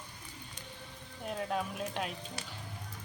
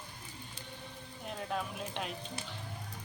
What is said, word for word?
ಎರಡು ಆಮ್ಲೆಟ್ ಆಯಿತು.